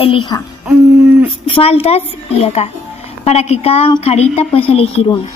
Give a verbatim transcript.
elija mm, faltas y acá, para que cada carita puedes elegir una.